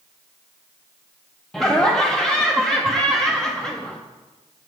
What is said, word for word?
(no speech)